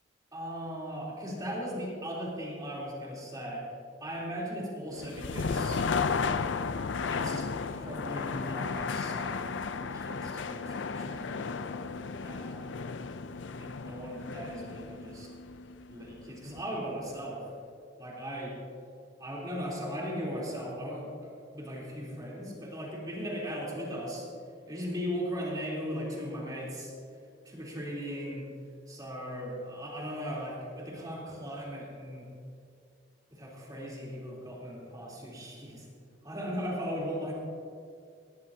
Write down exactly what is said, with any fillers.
Uh, 'cause that was the other thing I was gonna say. I imagine it's also because, um, it's probably not actually so much um, you know, a lot of days where you just let your kids, 'cause I would by myself. Like I I would no, no, so I didn't go myself. I went with like a few friends, but like we didn't have any adults with us. It was just me walking around the neighborhood with like two of my mates, trick or treating. So I, I don't know, like with the current climate and with how crazy people have gotten in the past few years, I don't know if I would want like